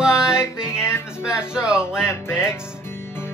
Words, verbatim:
Like being in the Special Olympics.